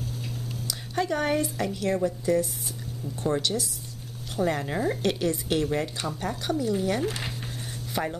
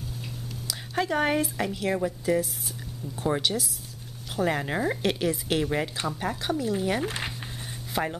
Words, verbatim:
Hi guys, I'm here with this gorgeous planner. It is a red compact chameleon philo